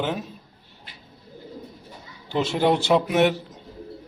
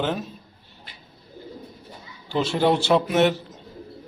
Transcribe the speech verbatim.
তো সেটা হচ্ছে আপনার